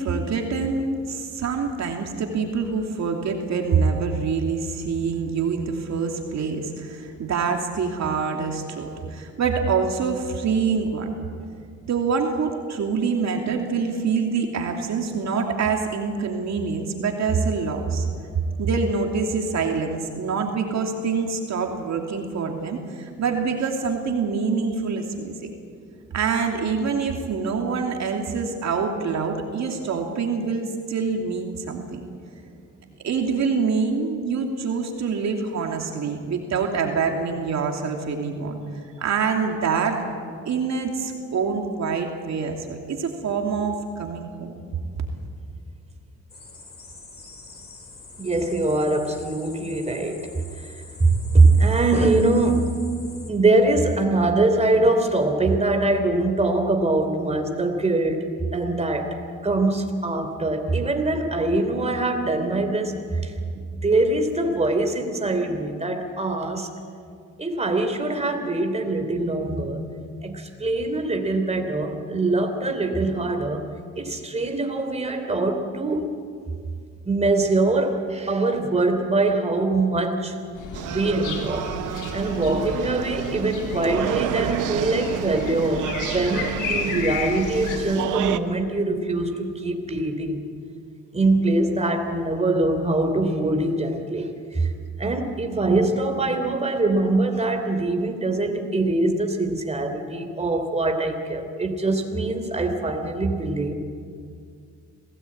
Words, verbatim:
Forgotten. Sometimes the people who forget were never really seeing you in the first place. That's the hardest truth, but also freeing one. The one who truly mattered will feel the absence not as inconvenience but as a loss. They'll notice the silence not because things stopped working for them, but because something meaningful is missing. And even if no one else is out loud, your stopping will still mean something. It will mean you choose to live honestly without abandoning yourself anymore. And that, in its own quiet way as well, is a form of coming home. Yes, you are absolutely right. And you know, there is another side of stopping that I don't talk about much, the guilt, and that comes after. Even when I know I have done my best, there is the voice inside me that asks if I should have waited a little longer, explain a little better, loved a little harder. It's strange how we are taught to measure our worth by how much we endure. And walking away even quietly can feel like failure, when in reality it's just the moment you refuse to keep bleeding in place that never learn how to hold you gently. And if I stop, I hope I remember that leaving doesn't erase the sincerity of what I care. It just means I finally believe